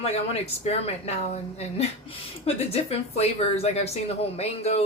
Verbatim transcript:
Like I want to experiment now and, and with the different flavors. Like I've seen the whole mango